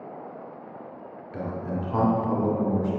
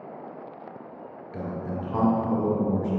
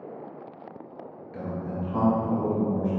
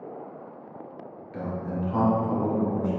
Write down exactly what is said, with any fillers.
Yeah, and Tom, follow up with more